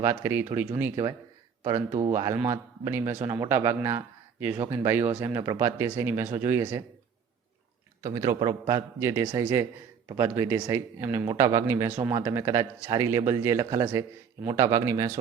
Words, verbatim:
વાત કરી થોડી જૂની કહેવાય, પરંતુ હાલમાં બની ભેંસોના મોટાભાગના જે શોખીન ભાઈઓ છે એમને પ્રભાત દેસાઈની ભેંસો જોઈએ છે. તો મિત્રો પ્રભાત જે દેસાઈ છે, પ્રભાતભાઈ દેસાઈ, એમને મોટાભાગની ભેંસોમાં તમે કદાચ સારી લેબલ જે લખેલ હશે એ મોટાભાગની ભેંસો